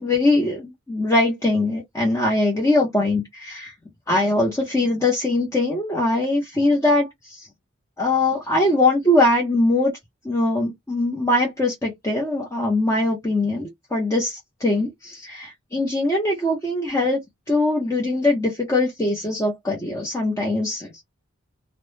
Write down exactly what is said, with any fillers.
Very right thing, and I agree your point. I also feel the same thing. I feel that uh, I want to add more uh, my perspective, uh, my opinion for this thing. Engineer networking helps to during the difficult phases of career. Sometimes